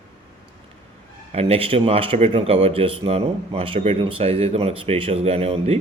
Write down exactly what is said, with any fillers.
And next master bedroom cover చేస్తున్నాను. Master bedroom size అయితే మనకు స్పేషియస్గానే ఉంది.